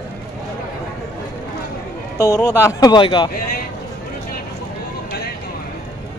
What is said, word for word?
Turu ta apa iku?